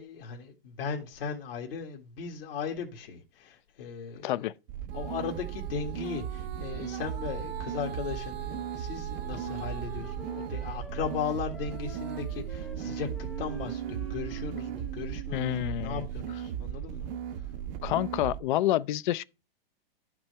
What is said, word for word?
hani ben sen ayrı, biz ayrı bir şey. Ee, Tabii. O aradaki dengeyi e, sen ve kız arkadaşın siz nasıl hallediyorsunuz? O de, akrabalar dengesindeki sıcaklıktan bahsediyorum. Görüşüyorsunuz mu? Görüşmüyorsunuz mu? Ne Hmm. yapıyorsunuz? Anladın mı? Kanka valla bizde